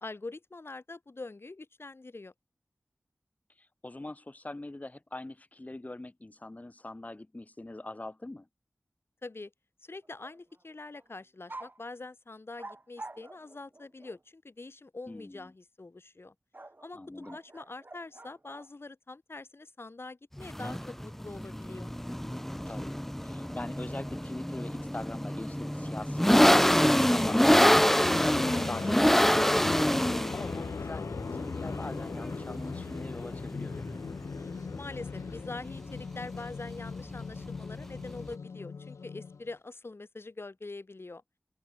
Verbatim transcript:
Algoritmalar da bu döngüyü güçlendiriyor. O zaman sosyal medyada hep aynı fikirleri görmek insanların sandığa gitme isteğini azaltır mı? Tabii, sürekli aynı fikirlerle karşılaşmak bazen sandığa gitme isteğini azaltabiliyor. Çünkü değişim olmayacağı Hımm, hissi oluşuyor. Ama anladım. kutuplaşma artarsa bazıları tam tersine sandığa gitmeye daha çok mutlu olabiliyor. Tabii. Yani özellikle Twitter ve Instagram'da gençlerin siyasi görüşlerini anlatması gerçekten insanları etkiliyor. Ama bu mizahi içerikler bazen yanlış anlaşılmaya yol açabiliyor, değil mi? Maalesef mizahi içerikler bazen yanlış anlaşılmalara neden olabiliyor. Çünkü espri asıl mesajı gölgeleyebiliyor.